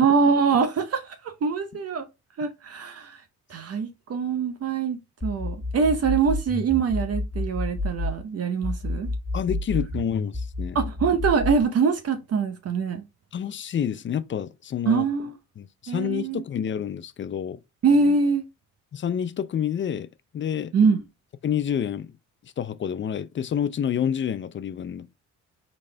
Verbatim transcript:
ああ、面白い。太鼓バイト。え、それもし今やれって言われたらやります？あ、できると思いますね。あ、本当。え、やっぱ楽しかったですかね？楽しいですね。やっぱ、そあの、あ、へさんにん1組でえ。やるんですけど、へえ。さんにんいち組で、で、うん。ひゃくにじゅうえんいち箱でもらえて、そのうちのよんじゅうえんが取り分